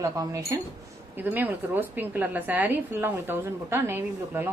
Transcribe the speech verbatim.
Combination. இதுமே உங்களுக்கு rose pink கலர்ல saree ஃபுல்லா உங்களுக்கு தௌசண்ட் போட்டா நேவி ப்ளூ கலர்ல